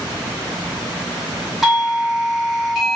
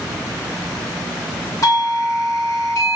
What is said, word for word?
(no speech)